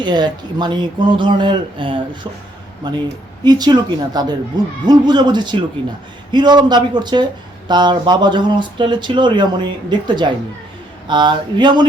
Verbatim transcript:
মানে কোনো ধরনের মানে ই ছিল কিনা, তাদের ভুল বুঝাবুঝি ছিল কিনা। হিরো আলম দাবি করছে তার বাবা যখন হসপিটালে ছিল রিয়ামণি দেখতে যায়নি। আর রিয়ামণি